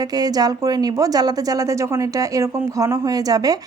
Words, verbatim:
এটাকে জাল করে নিব। জ্বালাতে জ্বালাতে যখন এটা এরকম ঘন হয়ে যাবে